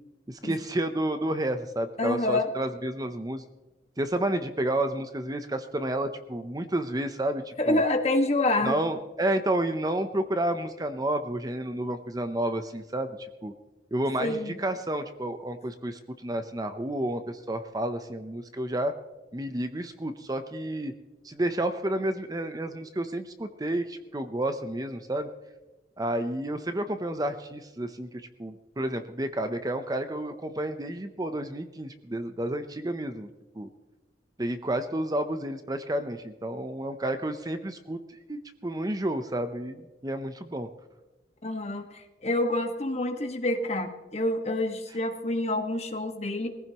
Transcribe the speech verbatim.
esquecia do, do resto, sabe? Ficava só Aham. escutando as mesmas músicas. Tem essa mania de pegar as músicas às vezes, ficar escutando ela, tipo, muitas vezes, sabe? Tipo, Até enjoar. não. É, então, e não procurar música nova, o gênero novo, uma coisa nova, assim, sabe? Tipo, eu vou mais de Sim. indicação, tipo, uma coisa que eu escuto na, assim, na rua, ou uma pessoa fala, assim, a música, eu já me ligo e escuto. Só que, se deixar, eu fico nas minhas, minhas músicas que eu sempre escutei, tipo, que eu gosto mesmo, sabe? Aí eu sempre acompanho os artistas, assim, que eu, tipo, por exemplo, B K. B K é um cara que eu acompanho desde, pô, dois mil e quinze, tipo, desde, das antigas mesmo. Tipo, peguei quase todos os álbuns deles praticamente. Então é um cara que eu sempre escuto e, tipo, não enjoo, sabe? E, e é muito bom. Aham. Eu gosto muito de B K. Eu, eu já fui em alguns shows dele.